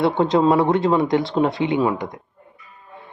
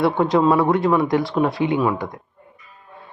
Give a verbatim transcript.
కొంచెం మన గురించి మనం తెలుసుకున్న ఫీలింగ్ ఉంటుంది.